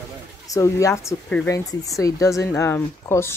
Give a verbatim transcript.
so you have to prevent it so it doesn't um cause